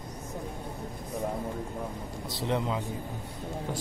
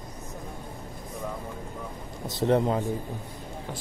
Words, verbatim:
Assalamualaikum.